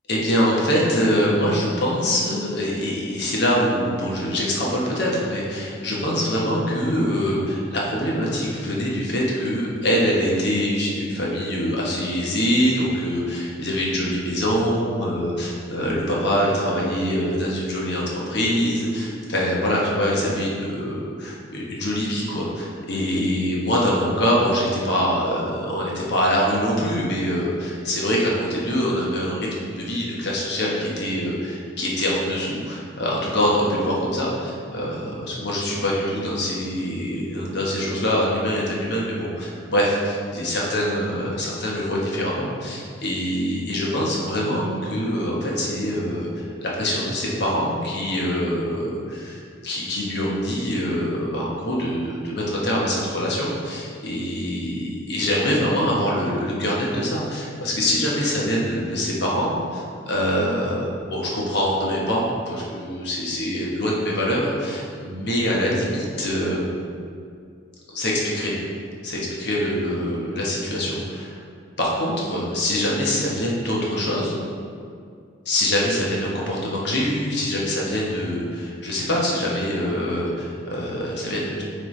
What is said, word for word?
Eh bien, en fait, heu, moi je pense, heu et et c'est là où bon je j'extrapole peut-être, mais je pense vraiment que, heu, la problématique venait du fait qu'elle, elle était issue d'une famille, heu, assez aisée, donc heu, ils avaient une jolie maison, heu heu, le papa il travaillait, heu, dans une jolie entreprise. Enfin voilà, tu vois? Ils avaient une, heu, une une jolie vie quoi et moi dans mon cas, bon j'étais pas, heu, on n'était pas à la rue non plus, mais heu, c'est vrai qu'à côté d'eux, on avait un rythme de vie, une classe sociale qui était, heu, qui était en dessous. Heu, en tout cas, on aurait pu le voir comme ça. Heu, parce que moi, je suis pas du tout dans ces dans dans ces choses-là. Un humain est un humain, mais bon, bref, c'est certains, heu, certains le voient différemment et et je pense vraiment que, heu, en fait, c'est, heu, la pression de ses parents qui, heu, qui qui lui ont dit, heu, bah, en gros de de de mettre un terme à cette relation et et j'aimerais vraiment avoir le le le cœur net de ça. Parce que si jamais ça vient de de ses parents, heu, bon, je comprendrais pas parce que c'est c'est loin de mes valeurs, mais à la limite, hem, ça expliquerait ça expliquerait le le la situation. Par contre, si jamais ça vient d'autre chose, si jamais ça vient d'un comportement que j'ai eu, si jamais ça vient de je sais pas, si jamais, heu heu, ça vient de